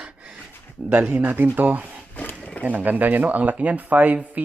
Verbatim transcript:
Dalhin natin to. Yan, ang ganda niya, no? Ang laki niyan, five feet.